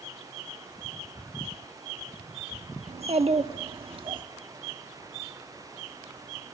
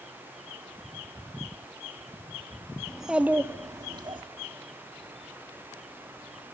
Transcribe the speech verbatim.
Aduh.